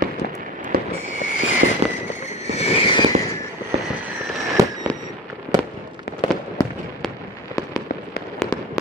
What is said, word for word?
(no speech)